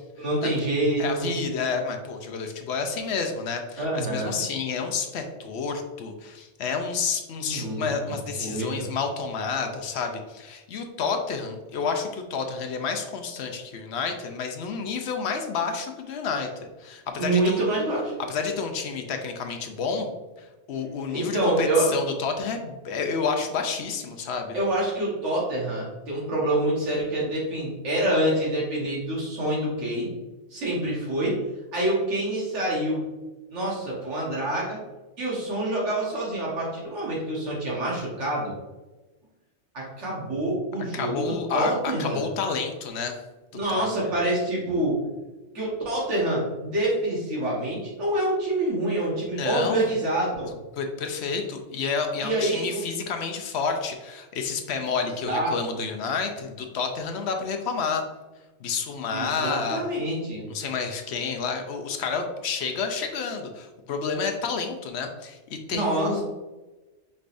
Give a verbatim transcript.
Não tem jeito. É a vida, é, mas pô, jogador de futebol é assim mesmo, né? Uhum. Mas mesmo assim, é uns pé torto, é uns, uns hum, uma, umas decisões hum. mal tomadas, sabe? E o Tottenham, eu acho que o Tottenham ele é mais constante que o United, mas num nível mais baixo que o do United. Apesar, de ter, um, mais baixo. apesar de ter um time tecnicamente bom, o, o nível então, de competição eu, do Tottenham é, eu acho baixíssimo, sabe? Eu acho que o Tottenham tem um problema muito sério que é depend... era antes depender do sonho do Kane, sempre foi. Aí o Kane saiu, nossa, foi uma draga, e o Son jogava sozinho. A partir do momento que o Son tinha machucado, acabou o acabou, jogo a, acabou o talento, né? Do Nossa, Tottenham. Parece tipo que o Tottenham defensivamente não é um time ruim, é um time não, organizado. Perfeito. E é, e é e um aí, time fisicamente forte. Esses pé mole que eu tá. reclamo do United, do Tottenham não dá pra reclamar. Bissouma, Exatamente. não sei mais quem lá, os caras chegam chegando. O problema é talento, né? E tem Nossa.